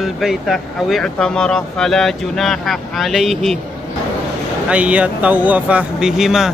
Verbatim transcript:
البيت أو اعتمر فلا جناح عليه أن يطوف بهما